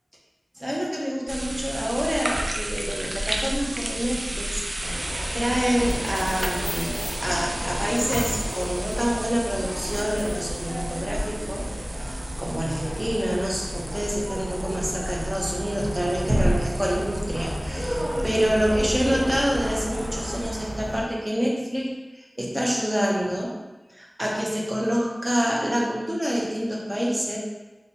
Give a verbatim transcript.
¿Sabes lo que me gusta mucho ahora? Que las plataformas como Netflix traen a, a, a países con no tan buena producción en lo cinematográfico como Argentina, no sé, ustedes están un poco más cerca de Estados Unidos, tal vez tengan mejor industria, pero lo que yo he notado desde hace muchos años a esta parte que Netflix está ayudando a que se conozca la cultura de distintos países